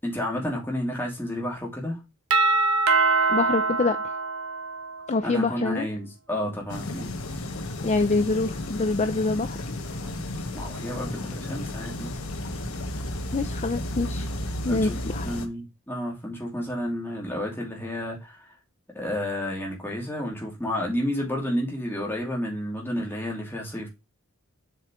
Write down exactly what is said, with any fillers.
انت عامة هكون هناك عايز تنزلي بحر وكده؟ بحر وكده لا. هو في انا بحر هكون هناك؟ عايز اه طبعا. يعني بينزلوا في البرد ده بحر؟ ما هو فيها برضه شمس عادي. ماشي خلاص ماشي. فنشوف ننزل. مثلا اه فنشوف مثلا الأوقات اللي هي آه يعني كويسة، ونشوف مع دي ميزة برضه إن انت تبقي قريبة من المدن اللي هي اللي فيها صيف.